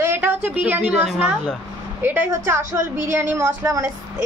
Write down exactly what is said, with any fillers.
এটা হচ্ছে বিরিয়ানি মশলা, এটাই হচ্ছে আসল বিরিয়ানি মশলা, মানে